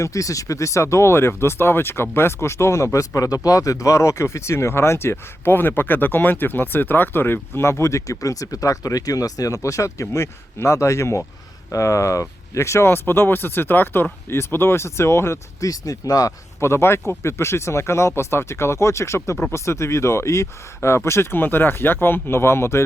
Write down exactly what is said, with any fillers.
сім тисяч п'ятдесят доларів, доставочка безкоштовна, без передоплати, два роки офіційної гарантії, повний пакет документів на цей трактор і на будь-який, в принципі, трактор, який у нас є на площадці, ми надаємо. Е, якщо вам сподобався цей трактор і сподобався цей огляд, тисніть на вподобайку, підпишіться на канал, поставте колокольчик, щоб не пропустити відео, і е, пишіть в коментарях, як вам нова модель